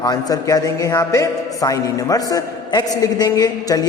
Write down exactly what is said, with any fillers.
Answer क्या देंगे यहाँ पे, साइन इनवर्स एक्स लिख देंगे। चलिए